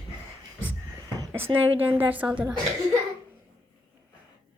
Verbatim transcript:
Esnaviden ders aldılar.